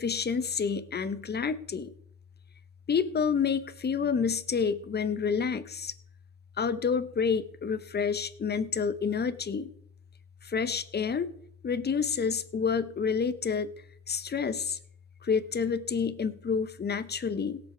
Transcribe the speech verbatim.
efficiency, and clarity. People make fewer mistakes when relaxed. Outdoor break refresh mental energy. Fresh air reduces work related stress. Creativity improve naturally.